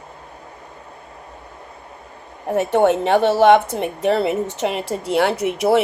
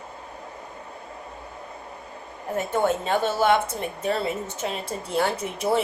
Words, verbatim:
As I throw another lob to McDermott, who's turning to DeAndre Jordan.